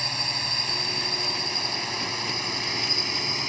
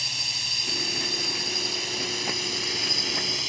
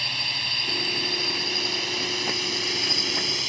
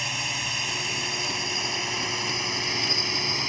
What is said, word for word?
(no speech)